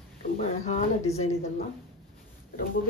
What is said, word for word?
ரொம்ப அழகான டிசைன் இதெல்லாம். ரொம்பவே